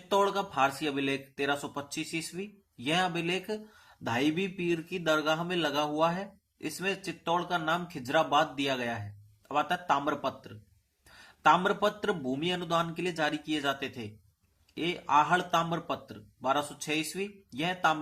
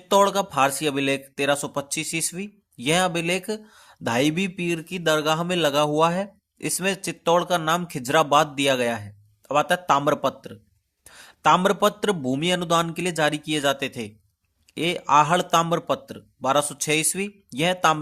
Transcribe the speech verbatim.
चित्तौड़ का फारसी अभिलेख तेरह सौ पच्चीस ईस्वी। यह अभिलेख धाईबी पीर की दरगाह में लगा हुआ है। इसमें चित्तौड़ का नाम खिजराबाद दिया गया है। अब आता है ताम्रपत्र। ताम्रपत्र भूमि अनुदान के लिए जारी किए जाते थे। ए आहड़ ताम्रपत्र बारह सौ छह ईस्वी। यह ताम्र